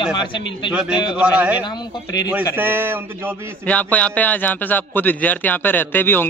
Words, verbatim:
हमारे से मिलते जुलते द्वारा है, हम उनको प्रेरित करेंगे। उनके जो भी आपको यहाँ पे जहाँ पे आप खुद विद्यार्थी यहाँ पे रहते भी होंगे